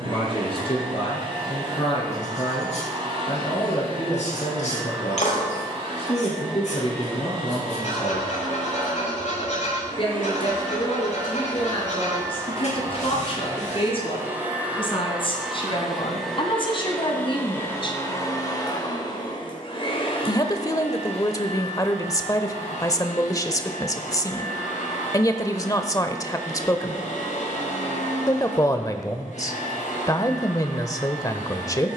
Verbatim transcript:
Marjorie stood by and cried and cried, and all that Peter said in the was, Philip literally did not want to tell. Bienvenido deeply in that box because the clock show phase one. Besides, she read about it. I'm not so sure that I believe in much. He had the feeling that the words were being uttered in spite of him by some malicious witness of the scene, and yet that he was not sorry to have them spoken of. Well, upon my bones, tie them in a silk handkerchief